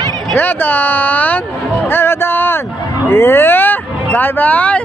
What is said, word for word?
Redon! Hey, Redon! Yeah! Bye-bye!